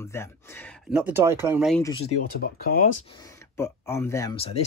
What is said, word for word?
them. Not the Diaclone range, which is the Autobot cars, but on them. So this